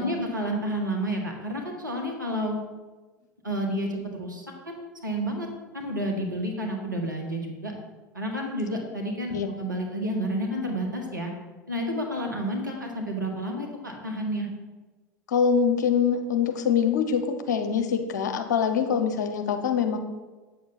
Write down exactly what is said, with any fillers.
Dia bakalan tahan lama ya, Kak, karena kan soalnya kalau, eee, dia cepet rusak kan sayang banget, kan udah dibeli kan aku udah belanja juga, karena kan juga tadi kan, Iya. eee, balik lagi anggarannya kan terbatas ya. Nah itu bakalan aman nggak, Kak, sampai berapa lama itu, Kak, tahannya? Kalau mungkin untuk seminggu cukup kayaknya sih, Kak, apalagi kalau misalnya Kakak memang